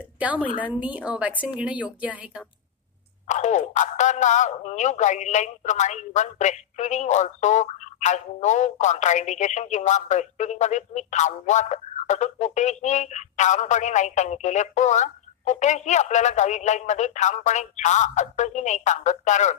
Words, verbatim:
त्या महिलांनी वॅक्सिन घेणं योग्य आहे का? हो, आता ना न्यू गाईडलाईन प्रमाणे even breast feeding also has no contraindication किंवा ब्रेस्ट फिडिंग मध्ये तुम्ही थांबवाच असं कुठेही ठामपणे नाही सांगितलेले. पण कुठेही आपल्याला गाईडलाईन मध्ये ठामपणे घ्या असंही नाही सांगत, कारण